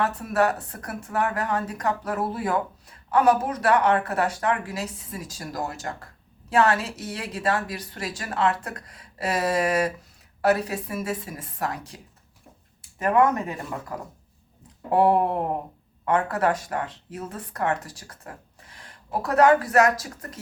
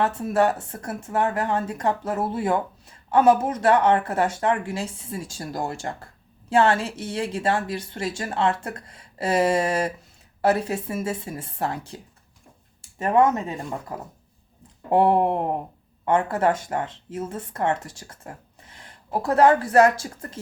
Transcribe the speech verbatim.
hayatında sıkıntılar ve handikaplar oluyor. Ama burada arkadaşlar güneş sizin için doğacak. Yani iyiye giden bir sürecin artık e, arifesindesiniz sanki. Devam edelim bakalım. Oo, arkadaşlar yıldız kartı çıktı. O kadar güzel çıktı ki